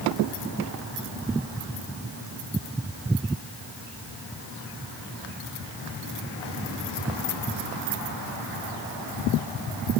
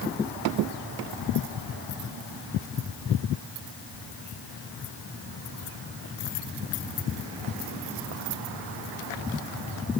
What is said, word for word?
(no speech)